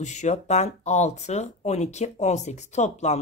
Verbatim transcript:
oluşuyor. Ben altı, on iki, on sekiz toplam